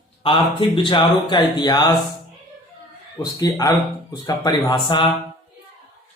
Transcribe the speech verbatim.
आर्थिक विचारों का इतिहास, उसकी अर्थ, उसका परिभाषा,